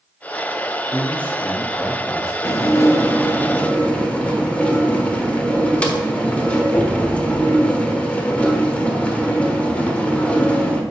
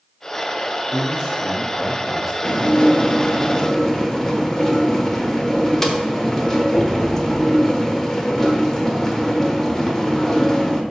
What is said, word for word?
Industry Podcast.